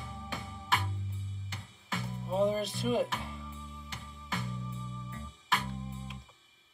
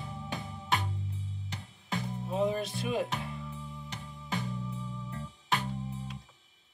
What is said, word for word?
All there is to it.